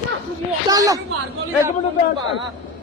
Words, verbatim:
ਚੱਲ ਇੱਕ ਮਿੰਟ ਬੈਠ